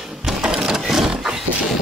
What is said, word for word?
(no speech)